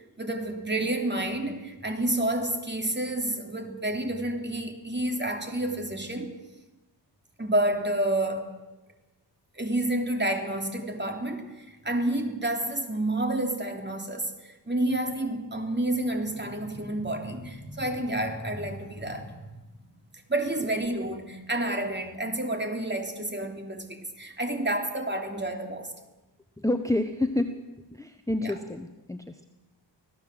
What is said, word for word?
with a brilliant mind, and he solves cases with very different. He he is actually a physician, but uh, he's into diagnostic department, and he does this marvelous diagnosis. I mean, he has the amazing understanding of human body. So I think yeah, I'd, I'd like to be that. But he's very rude and arrogant and say whatever he likes to say on people's face. I think that's the part I enjoy the most. Okay. Yeah. Interesting. Interesting.